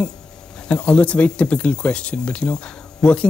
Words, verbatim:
And although it's a very typical question, but you know, working